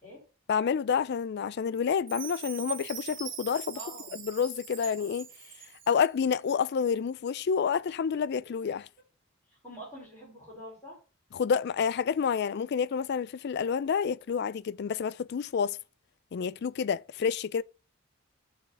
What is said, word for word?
ايه. بعمله ده عشان عشان الولاد، بعمله عشان هما بيحبوش ياكلوا الخضار، فبحطه اه. بالرز كده يعني ايه. اوقات بينقوه اصلا ويرموه في وشي، واوقات الحمد لله بياكلوه يعني. هم اصلا مش بيحبوا الخضار صح؟ خضار آه، حاجات معينه ممكن ياكلوا، مثلا الفلفل الالوان ده ياكلوه عادي جدا، بس ما تحطوش في وصفه، يعني ياكلوه كده فريش كده.